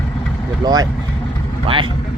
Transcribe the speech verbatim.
เรียบร้อยไป